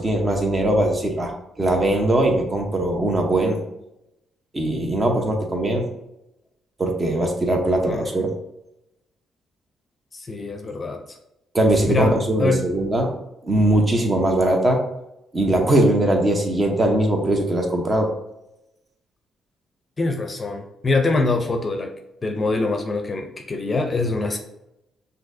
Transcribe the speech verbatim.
tienes más dinero, vas a decir, va, la vendo y me compro una buena. Y, y no, pues no te conviene, porque vas a tirar plata a la basura. En Sí, es verdad. cambio, si te Mira, compras una a de ver, segunda, muchísimo más barata y la puedes vender al día siguiente al mismo precio que la has comprado. tienes razón. Mira, te he mandado foto de la- del modelo más o menos que, que quería. Es una